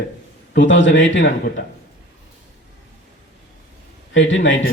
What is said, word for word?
two thousand eighteen అనుకుంటా eighteen nineteen